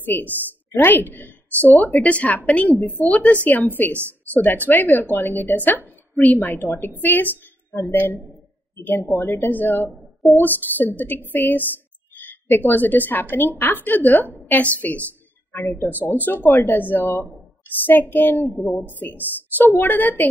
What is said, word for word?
phase, right? So it is happening before this M phase. So that's why we are calling it as a pre-mitotic phase, and then we can call it as a post-synthetic phase because it is happening after the S phase, and it is also called as a second growth phase. So what are the things